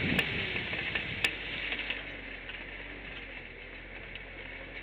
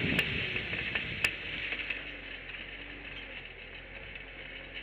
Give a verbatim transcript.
(no speech)